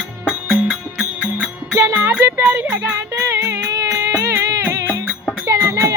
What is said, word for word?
என் ஆதி பேர் எகாண்டி